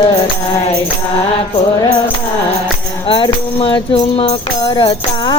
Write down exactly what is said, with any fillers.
રાયડા કોરવાળા room ઝુમ કરતા